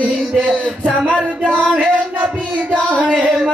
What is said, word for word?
summer जाने नबी जाने